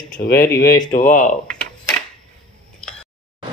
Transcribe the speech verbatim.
Very waste. Wow.